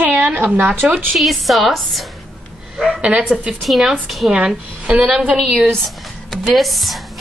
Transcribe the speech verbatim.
can of nacho cheese sauce, and that's a fifteen ounce can. And then I'm going to use this